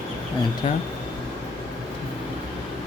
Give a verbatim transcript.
Enter.